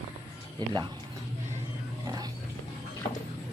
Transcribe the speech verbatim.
Yun lang.